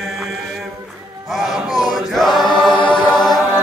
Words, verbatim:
pamoja